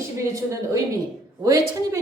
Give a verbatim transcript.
이십일일 주는 의미, 왜 천이백